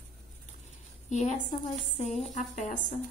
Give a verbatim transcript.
E essa vai ser a peça